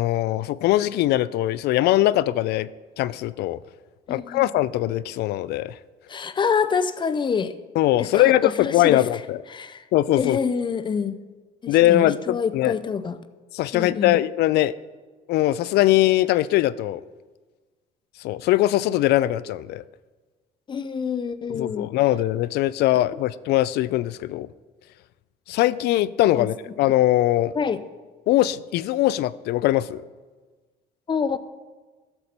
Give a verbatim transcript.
ああ、そう、この時期になると、いそう、山の中とかでキャンプすると、あの、うんうん。熊さんとか出てきそうなので。ああ、確かに。そう、え、それがちょっとか恐ろし怖いいですね。なと思って。そうそうそう。うんうんうん。確かで、まあ、ちに人はいっぱいょっとね、いた方が。そう、人がいたうんうん。いま、ね、もうさすがに多分ひとりだと、そう、それこそ外出られなくなっちゃうんで。うーん、そうそうそう。うん。なので、めちゃめちゃ、ま、ひ友達と行くんですけど、最近行ったのがね、そうですね。あの、はい。おおし伊豆大島って分かります？ああ、わ